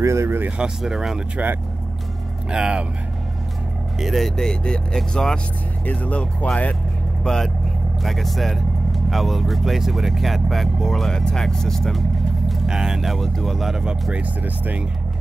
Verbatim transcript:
Really, really hustle it around the track. Um, it, it, the, the exhaust is a little quiet, but like I said, I will replace it with a Catback Borla attack system, and I will do a lot of upgrades to this thing.